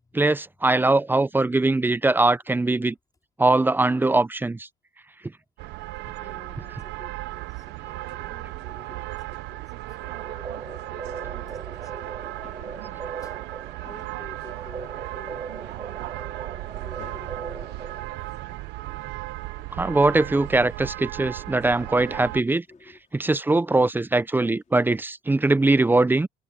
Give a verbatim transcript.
Plus, I love how forgiving digital art can be with all the undo options. I got a few character sketches that I am quite happy with. It's a slow process actually, but it's incredibly rewarding